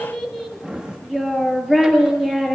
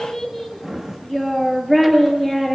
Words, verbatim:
You're running out